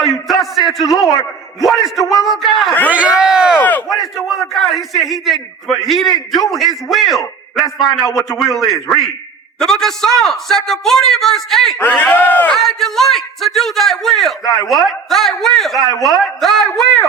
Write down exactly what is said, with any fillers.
you, thus saith the Lord, what is the will of God? Bring it out. What is the will of God? He said he didn't, but he didn't do his will. Let's find out what the will is. Read. The book of Psalms, chapter forty, verse eight. Bring it out. I delight to do thy will. Thy what? Thy will. Thy what? Thy will.